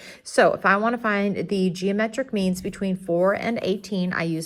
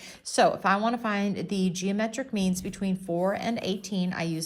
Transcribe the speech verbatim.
So if I want to find the geometric means between four and eighteen, I use